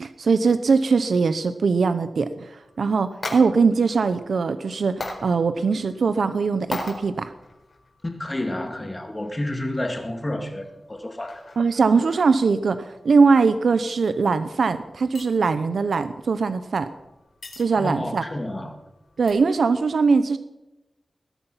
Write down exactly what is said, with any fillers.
所以这这确实也是不一样的点。然后，哎，我给你介绍一个，就是呃，我平时做饭会用的 A P P 吧。嗯，可以的啊，可以啊。我平时是在小红书上学如何做饭的。呃，小红书上是一个，另外一个是懒饭，它就是懒人的懒，做饭的饭，就叫懒哦，饭。是吗？对，因为小红书上面其实